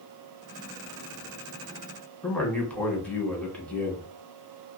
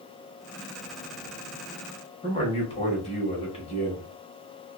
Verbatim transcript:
From our new point of view, I look again